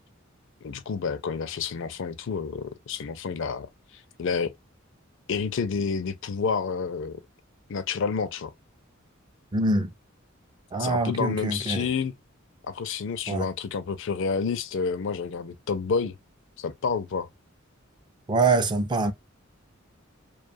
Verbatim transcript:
Du coup, bah, quand il a fait son enfant et tout, euh, son enfant, il a, il a hérité des, des pouvoirs euh, naturellement, tu vois. Hmm. C'est un Ah, peu ok, dans le ok, même ok. style. Après, sinon, si tu veux Ouais. un truc un peu plus réaliste, euh, moi, j'ai regardé Top Boy. Ça te parle ou pas? Ouais, ça me parle.